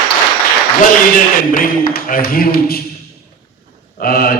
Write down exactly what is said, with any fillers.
One leader can bring a huge uh,